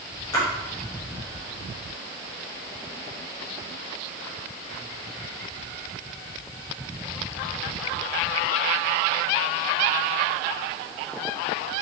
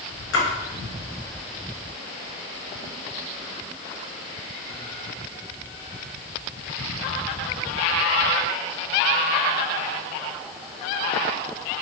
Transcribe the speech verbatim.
(no speech)